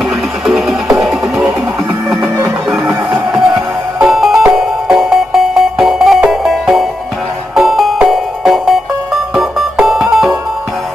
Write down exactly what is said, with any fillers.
(no speech)